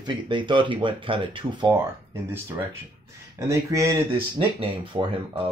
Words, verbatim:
they thought he went kind of too far in this direction. And they created this nickname for him of